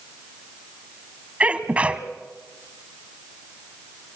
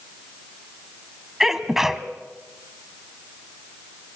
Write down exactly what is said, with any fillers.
(no speech)